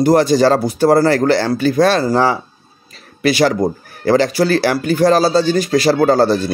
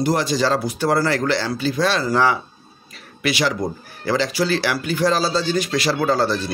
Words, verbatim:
বন্ধু আছে যারা বুঝতে পারে না এগুলো অ্যাম্পলিফায়ার না প্রেশার বোর্ড। এবার অ্যাকচুয়ালি অ্যাম্পলিফায়ার আলাদা জিনিস, প্রেশার বোর্ড আলাদা জিনিস।